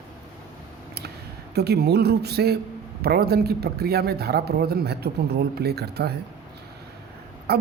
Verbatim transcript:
क्योंकि मूल रूप से प्रवर्धन की प्रक्रिया में धारा प्रवर्धन महत्वपूर्ण रोल प्ले करता है।